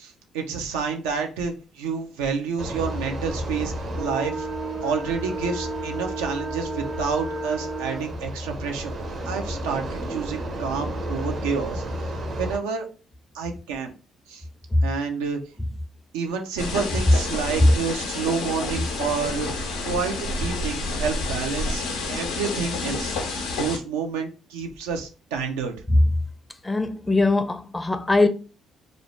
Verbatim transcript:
It's a sign that uh, you values your mental space. Life already gives enough challenges without us adding extra pressure. I've started choosing calm over chaos whenever I can, and uh, even simple things like uh, slow morning or quiet evening help balance everything else. Those moments keeps us standard. And you know, uh, I